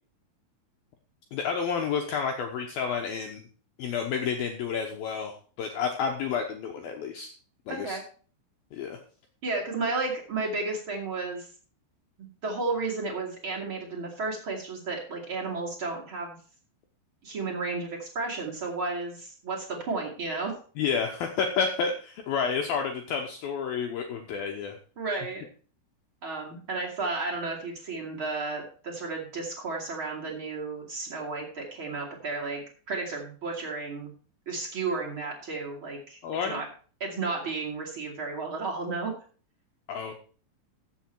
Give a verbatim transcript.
The other one was kinda like a retelling and, you know, maybe they didn't do it as well, but I I do like the new one at least. Like, Okay. it's yeah. Yeah, 'cause my, like my biggest thing was the whole reason it was animated in the first place was that, like, animals don't have human range of expression, so what is what's the point, you know? Yeah. Right, it's harder to tell the story with with that, yeah. Right. Um, and I saw I don't know if you've seen the the sort of discourse around the new Snow White that came out, but they're like critics are butchering skewering that too, like, it's Alright. not it's not being received very well at all, no. Oh.